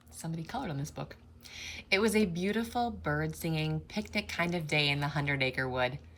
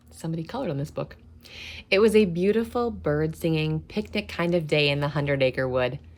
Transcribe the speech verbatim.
Somebody colored on this book. It was a beautiful bird-singing picnic kind of day in the Hundred Acre Wood.